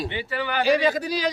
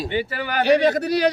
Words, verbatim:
ਵੇਚਣ ਵਾਸਤੇ ਇਹ ਵਿਕਦੀ ਨਹੀਂ।